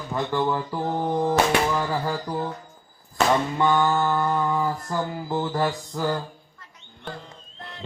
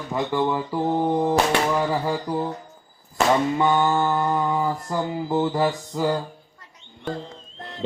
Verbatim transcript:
भगवतो अरहतो सम्मा संबुद्धस्स।